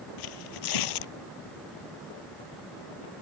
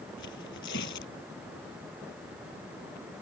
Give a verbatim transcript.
(no speech)